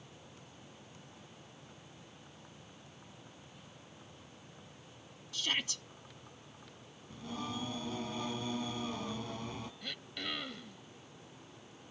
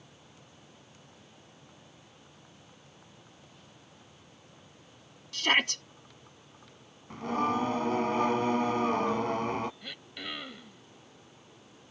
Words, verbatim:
Shit!